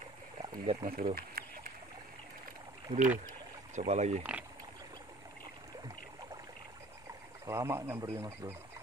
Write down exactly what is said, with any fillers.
Kaget Mas Bro. Udah, coba lagi. Lama nyampernya Mas Bro.